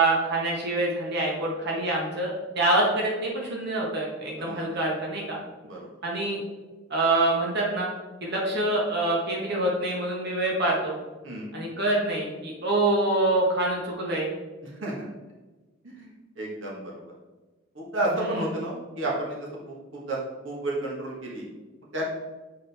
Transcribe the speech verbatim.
खाण्याशिवाय झाली आहे, पोट खाली आहे आमचं. ते आवाज करत नाही, पण शून्य होतं एकदम हं. हलका-हलका नाही का? बरोबर. आणि अ, म्हणतात ना, की लक्ष अ, केंद्रित होत नाही म्हणून मी वेळ पाळतो हं. आणि कळत नाही, की ओह! खाणं चुकलंय. एकदम बरोबर. खूपदा असं पण हं. होतं ना, की आपण ने जसं भूक खूप जास्त खूप वेळ कंट्रोल केली. मग त्यात